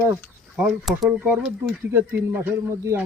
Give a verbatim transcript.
ফল ফসল করব দুই থেকে তিন মাসের মধ্যে